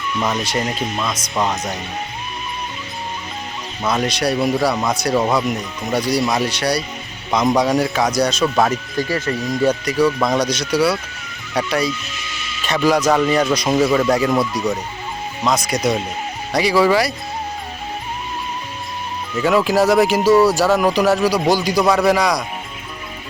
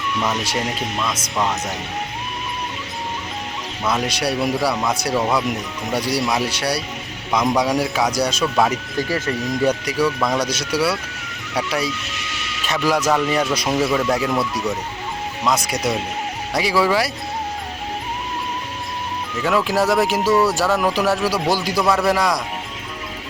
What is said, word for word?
মালয়েশিয়ায় নাকি মাছ পাওয়া যায় না। মালয়েশিয়ায় বন্ধুরা মাছের অভাব নেই। তোমরা যদি মালয়েশিয়ায় পাম বাগানের কাজে আসো, বাড়ির থেকে সেই ইন্ডিয়ার থেকে হোক বাংলাদেশের থেকে হোক একটা এই খেবলা জাল নিয়ে আসবে সঙ্গে করে ব্যাগের মধ্যে করে মাছ খেতে হলে, নাকি কই ভাই? এখানেও কেনা যাবে, কিন্তু যারা নতুন আসবে তো বলতে তো পারবে না।